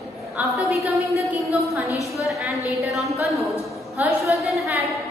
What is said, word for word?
After becoming the king of Thaneshwar and later on Kannauj, Harshvardhan had